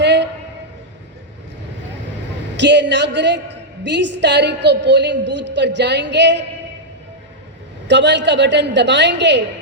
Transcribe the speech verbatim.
कि नागरिक बीस तारीख को पोलिंग बूथ पर जाएंगे, कमल का बटन दबाएंगे